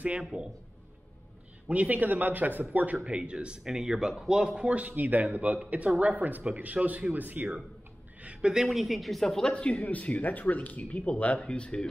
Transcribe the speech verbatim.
Example. When you think of the mugshots, the portrait pages in a yearbook, well, of course you need that in the book. It's a reference book. It shows who was here. But then when you think to yourself, well, let's do Who's Who. That's really cute. People love Who's Who.